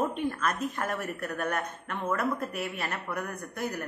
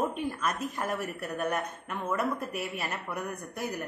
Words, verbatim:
protein அதிக அளவு இருக்கிறதால நம்ம உடம்புக்கு தேவையான புரத சத்தும் இதுல